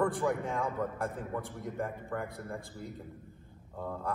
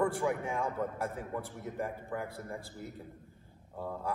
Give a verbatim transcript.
hurts right now, but I think once we get back to practicing next week, and uh,